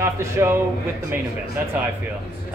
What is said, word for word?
Off the show with the main event. That's how I feel.